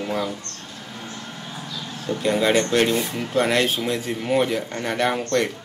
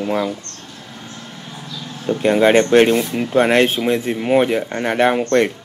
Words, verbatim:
mwangu. Ukiangalia kweli mtu anaishi mwezi mmoja ana damu kweli?